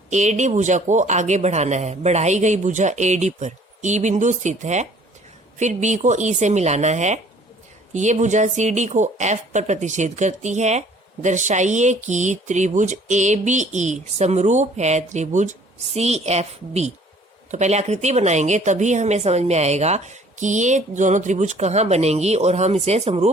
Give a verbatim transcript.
A D भुजा को आगे बढ़ाना है। बढ़ाई गई भुजा ए डी पर ई बिंदु स्थित है। फिर बी को ई से मिलाना है। ये भुजा सी डी को एफ पर प्रतिच्छेद करती है। दर्शाइए कि त्रिभुज ए बी ई समरूप है त्रिभुज सी एफ बी। तो पहले आकृति बनाएंगे, तभी हमें समझ में आएगा कि ये दोनों त्रिभुज कहाँ बनेंगी और हम इसे समरूप